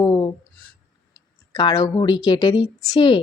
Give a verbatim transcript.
ও কারো ঘড়ি কেটে দিচ্ছে।